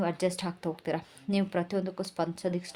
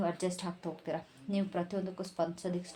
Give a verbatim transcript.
Adjust ಆಗ್ತಾ ಹೋಗ್ತೀರಾ. ನೀವು ಪ್ರತಿಯೊಂದಕ್ಕೂ ಸ್ಪಂದಿಸೋದಕ್ಕೆ